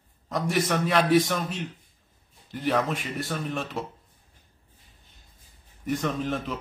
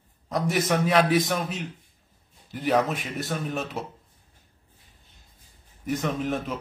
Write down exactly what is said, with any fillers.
On descend à deux cent mille. Il dit, ah, mon cher, deux cent mille dans trop. deux cent mille dans trop.